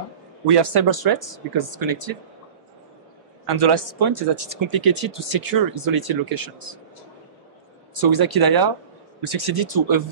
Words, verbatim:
We have cyber threats because it's connected. And the last point is that it's complicated to secure isolated locations. So with Akidaya, we succeeded to avoid